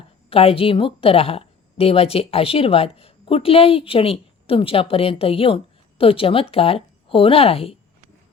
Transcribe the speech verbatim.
काळजीमुक्त राहा. देवाचे आशीर्वाद कुठल्याही क्षणी तुमच्यापर्यंत येऊन तो चमत्कार होणार आहे.